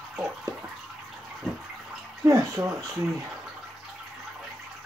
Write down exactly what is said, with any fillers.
yeah, so that's the